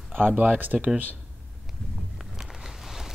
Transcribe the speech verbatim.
eye black stickers.